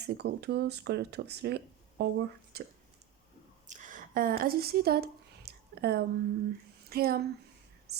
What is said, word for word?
is equal to square root of three over two. Uh, as you see that um, here